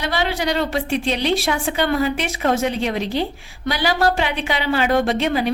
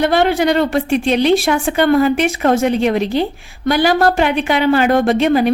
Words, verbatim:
ಹಲವಾರು ಜನರ ಉಪಸ್ಥಿತಿಯಲ್ಲಿ ಶಾಸಕ ಮಹಾಂತೇಶ್ ಕೌಜಲಗಿ ಅವರಿಗೆ ಮಲ್ಲಮ್ಮ ಪ್ರಾಧಿಕಾರ ಮಾಡುವ ಬಗ್ಗೆ ಮನವಿ